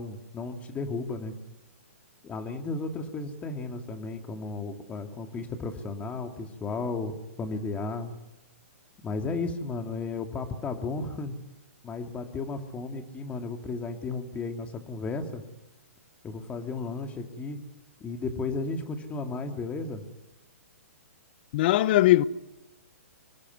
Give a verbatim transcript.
não te derruba, né? Além das outras coisas terrenas também, como a conquista profissional, pessoal, familiar. Mas é isso, mano. É, o papo tá bom, mas bateu uma fome aqui, mano. Eu vou precisar interromper aí nossa conversa. Eu vou fazer um lanche aqui e depois a gente continua mais, beleza? Não, meu amigo.